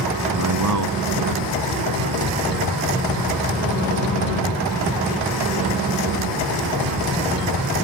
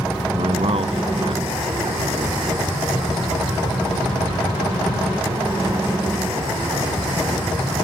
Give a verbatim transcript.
well.